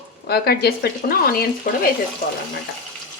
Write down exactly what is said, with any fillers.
Cut చేసి పెట్టుకున్న onions కూడా వేసేసుకోవాలన్నమాట.